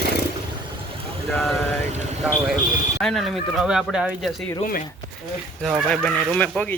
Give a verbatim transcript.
Finally મિત્રો હવે આપણે આવી ગયા છીએ રૂમે. ભાઈ બને રૂમે પહોંચી